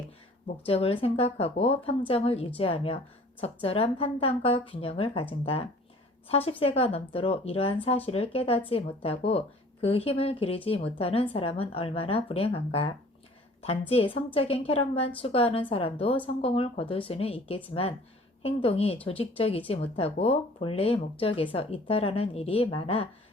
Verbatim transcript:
목적을 생각하고 평정을 유지하며 적절한 판단과 균형을 가진다. 사십 세가 넘도록 이러한 사실을 깨닫지 못하고 그 힘을 기르지 못하는 사람은 얼마나 불행한가. 단지 성적인 쾌락만 추구하는 사람도 성공을 거둘 수는 있겠지만 행동이 조직적이지 못하고 본래의 목적에서 이탈하는 일이 많아